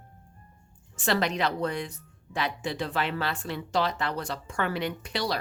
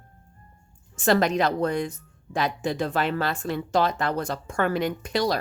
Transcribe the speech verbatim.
somebody that was, that the divine masculine thought that was a permanent pillar